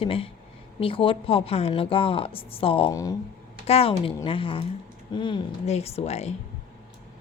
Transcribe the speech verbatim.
ใช่ไหมมีโค้ดพอพานแล้วก็สองเก้าหนึ่งนะคะอืมเลขสวย